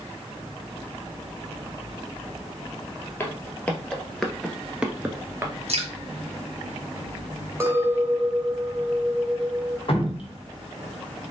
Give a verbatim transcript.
(no speech)